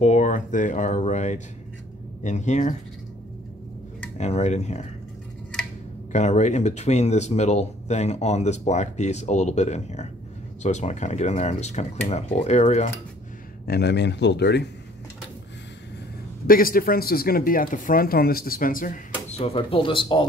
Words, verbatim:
or they are right in here and right in here. Kind of right in between this middle thing on this black piece, a little bit in here. So I just want to kind of get in there and just kind of clean that whole area. And I mean, a little dirty. The biggest difference is going to be at the front on this dispenser. So if I pull this all